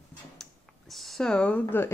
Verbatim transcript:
So the